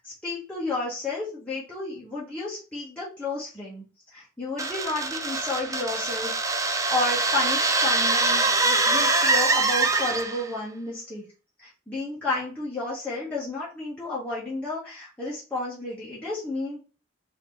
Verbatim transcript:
Speak to yourself. Way to would you speak the close friend? You would be not be insult yourself or punish someone you fear about forever one mistake. Being kind to yourself does not mean to avoiding the responsibility. It is mean